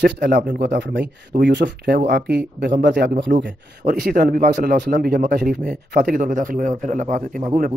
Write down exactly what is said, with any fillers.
सिफ्त अल्लाह आपने उनको अता फरमाई। तो वो यूसुफ जो है वो आपकी पैगम्बर थे, आपकी मखलूक हैं। और इसी तरह नबी पाक सल्लल्लाहु अलैहि वसल्लम भी जब मक्का शरीफ में फातिह के तौर पर दाखिल हुए और फिर अल्लाह पाक के महबूब ने